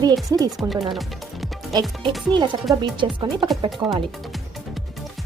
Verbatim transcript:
Three ఎగ్స్ని తీసుకుంటున్నాను. Eggs ఎగ్స్ని ఇలా చక్కగా బీట్ చేసుకొని పక్కకు పెట్టుకోవాలి.